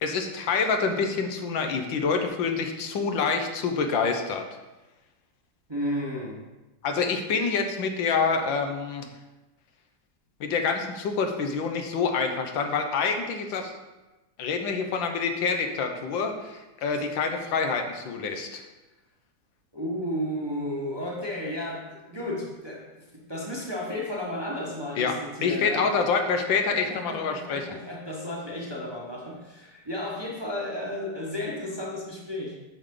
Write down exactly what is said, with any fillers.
Es ist teilweise ein bisschen zu naiv. Die Leute fühlen sich zu leicht zu begeistert. Hm. Also ich bin jetzt mit der, ähm, mit der ganzen Zukunftsvision nicht so einverstanden, weil eigentlich ist das, reden wir hier von einer Militärdiktatur, äh, die keine Freiheiten zulässt. Uh, okay, ja, gut. Das müssen wir auf jeden Fall nochmal anders machen. Ja, ich finde auch, da sollten wir später echt nochmal drüber sprechen. Das sollten wir echt dann aber machen. Ja, auf jeden Fall äh, ein sehr interessantes Gespräch.